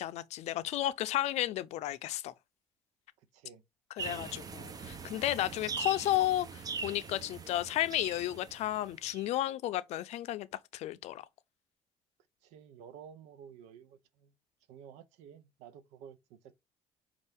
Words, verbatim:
않았지. 내가 초등학교 사 학년인데 뭘 알겠어. 그치. 그래가지고. 근데 나중에 커서 보니까 진짜 삶의 여유가 참 중요한 것 같다는 생각이 딱 들더라고. 그치. 여러모로 여유가 참 중요하지. 나도 그걸 진짜